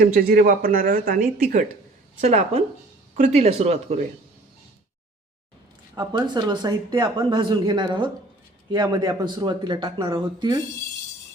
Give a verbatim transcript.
चमचे जिरे वापरणार आहोत आणि तिखट. चला आपण कृतीला सुरुवात करूया. आपण सर्व साहित्य आपण भाजून घेणार आहोत. यामध्ये आपण सुरुवातीला टाकणार आहोत तीळ,